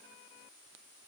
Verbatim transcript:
(no speech)